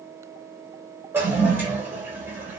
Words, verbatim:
(no speech)